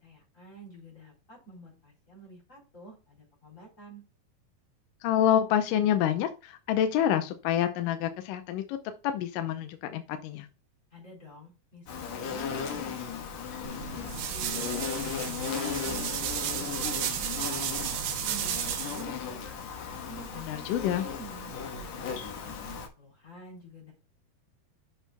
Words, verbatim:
Kecayaan juga dapat membuat pasien lebih patuh pada pengobatan. Kalau pasiennya banyak, ada cara supaya tenaga kesehatan itu tetap bisa menunjukkan empatinya. Ada dong, misalnya dengan memberi informasi singkat dan menjelaskan alasan penyebab penyakit. Benar juga. Pasien yang menjelaskan keluhan juga